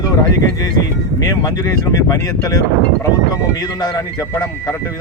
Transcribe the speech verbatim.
రాజకీయం చేసి మేము మంజూరు చేసిన మీరు పని ఎత్తలేరు ప్రభుత్వము మీదున్నదని చెప్పడం కరెక్ట్